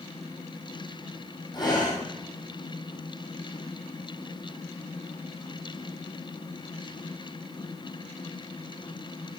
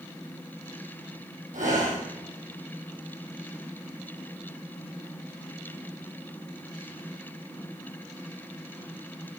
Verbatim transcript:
(no speech)